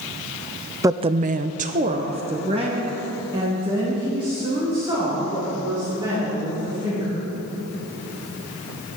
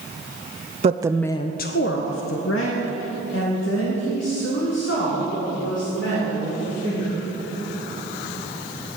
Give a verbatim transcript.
But the man tore off the ring, and then he soon saw what was the matter with the finger.